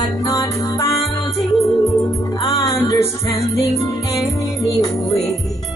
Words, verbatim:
I'm not finding understanding anyway.